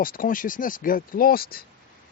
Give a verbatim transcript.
Consciousness get lost